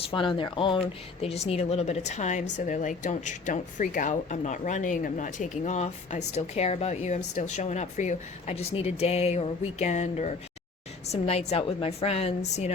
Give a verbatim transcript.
fun on their own. They just need a little bit of time, so they're like, don't don't freak out. I'm not running, I'm not taking off, I still care about you, I'm still showing up for you. I just need a day or a weekend or some nights out with my friends, you know.